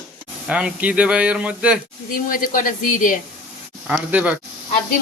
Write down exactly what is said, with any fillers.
আম কি দেবা এর মধ্যে? দিমু এই যে কয়টা জিরে। আর দেবা? আর